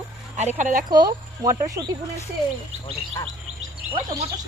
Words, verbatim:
আর এখানে দেখো মটরশুঁটি বুনেছে ওই তো মটরশুঁটি